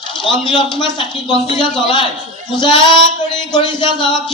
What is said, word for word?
মন্দিৰত তোমাৰ চাকি বন্তি যা জ্বলাই পূজা কৰি কৰি যা যাওক